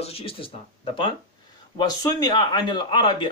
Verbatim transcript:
سُہ چھُ استثنا دپان وَسُمِعَ عَنِ الْعَرَبِ